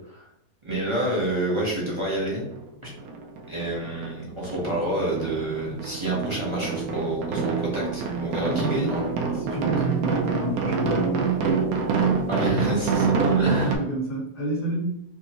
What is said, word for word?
Mais là, euh, ouais, je vais devoir y aller. Et euh, on se reparlera euh, de s'il y a un prochain match, on se re- on se recontacte. On verra qui gagnera. C'est super. Allez, c'est ça. On fait comme ça. Allez, salut!